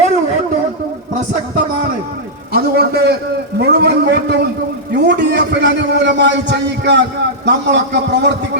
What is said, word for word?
ഒരു വോട്ടും പ്രസക്തമാണ്. അതുകൊണ്ട് മുഴുവൻ വോട്ടും യു ഡി എഫിന് അനുകൂലമായി ചെയ്യിക്കാൻ നമ്മളൊക്കെ പ്രവർത്തിക്കണം.